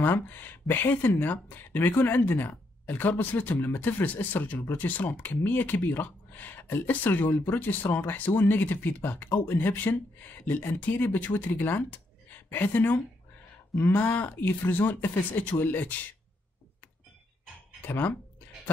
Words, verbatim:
تمام، بحيث انه لما يكون عندنا الكاربوكسيليتوم لما تفرز استروجين وبروجسترون بكميه كبيره، الاستروجين والبروجسترون راح يسوون نيجاتيف فيدباك او انهبشن للانتيري بيتويتري جلاند، بحيث انهم ما يفرزون اف اس اتش وال اتش. تمام،